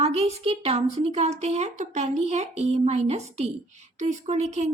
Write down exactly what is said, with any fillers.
आगे इसकी टर्म्स निकालते हैं। तो पहली है ए माइनस टी, तो इसको लिखेंगे